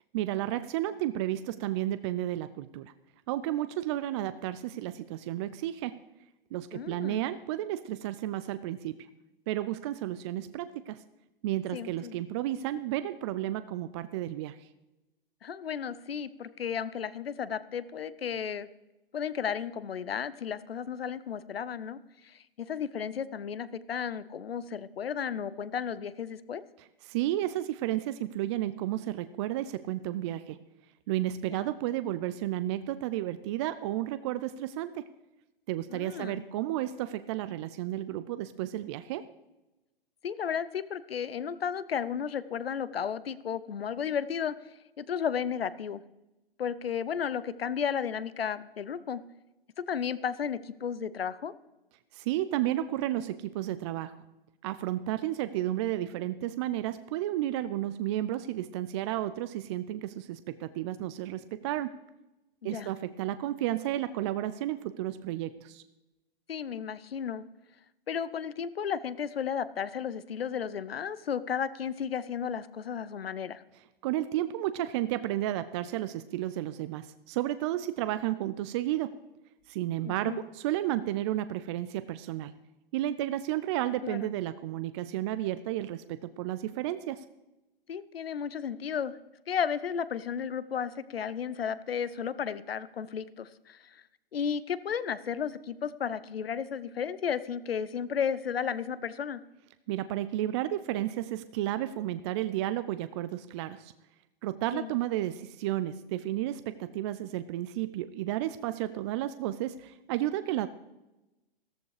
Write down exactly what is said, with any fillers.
Mira, la reacción ante imprevistos también depende de la cultura, aunque muchos logran adaptarse si la situación lo exige. Los que Mm, planean pueden estresarse más al principio, pero buscan soluciones prácticas, mientras que sí, los que improvisan ven el problema como parte del viaje. ah, bueno, sí, porque aunque la gente se adapte, puede que pueden quedar en incomodidad si las cosas no salen como esperaban, ¿no? ¿Esas diferencias también afectan cómo se recuerdan o cuentan los viajes después? Sí, esas diferencias influyen en cómo se recuerda y se cuenta un viaje. Lo inesperado puede volverse una anécdota divertida o un recuerdo estresante. ¿Te gustaría Mm, saber cómo esto afecta la relación del grupo después del viaje? sí, la verdad sí, porque he notado que algunos recuerdan lo caótico como algo divertido y otros lo ven negativo, porque, bueno, lo que cambia la dinámica del grupo. ¿Esto también pasa en equipos de trabajo? Sí, también ocurre en los equipos de trabajo. Afrontar la incertidumbre de diferentes maneras puede unir a algunos miembros y distanciar a otros si sienten que sus expectativas no se respetaron. Esto Ya. afecta la confianza y la colaboración en futuros proyectos. Sí, me imagino. Pero con el tiempo la gente suele adaptarse a los estilos de los demás o cada quien sigue haciendo las cosas a su manera. Con el tiempo, mucha gente aprende a adaptarse a los estilos de los demás, sobre todo si trabajan juntos seguido. Sin embargo, Ya, suelen mantener una preferencia personal, y la integración real depende claro. de la comunicación abierta y el respeto por las diferencias. Sí, tiene mucho sentido. Es que a veces la presión del grupo hace que alguien se adapte solo para evitar conflictos. ¿Y qué pueden hacer los equipos para equilibrar esas diferencias sin que siempre se da la misma persona? Mira, para equilibrar diferencias es clave fomentar el diálogo y acuerdos claros. Rotar la Sí. toma de decisiones, definir expectativas desde el principio y dar espacio a todas las voces ayuda a que la